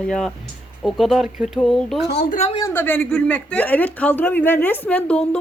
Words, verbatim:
Ya o kadar kötü oldu. Kaldıramıyorsun da beni gülmekte. Ya evet kaldıramıyorum. Ben resmen dondum.